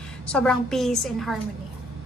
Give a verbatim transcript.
sobrang peace and harmony.